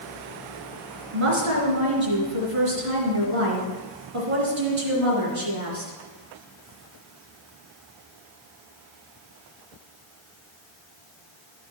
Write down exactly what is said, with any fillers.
Must I remind you, for the first time in your life, of what is due to your mother? She asked.